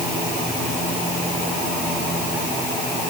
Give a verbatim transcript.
(no speech)